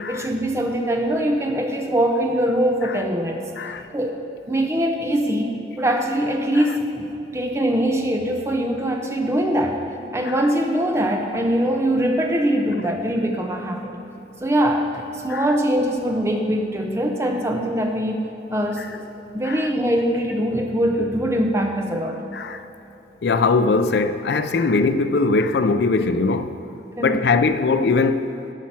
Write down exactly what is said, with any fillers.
It should be something that you know you can at least walk in your room for ten minutes. So making it easy would actually at least take an initiative for you to actually doing that. And once you do that and you know you repeatedly do that, it will become a habit. So yeah, small changes would make big difference, and something that we uh, s- very minutely do, it would it would impact us a lot. Yeah, how well said. I have seen many people wait for motivation, you know, but Correct. habit work even